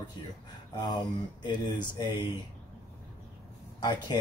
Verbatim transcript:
barbecue. Um, it is a, I can't